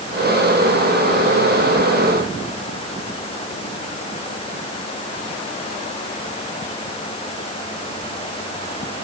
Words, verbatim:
(no speech)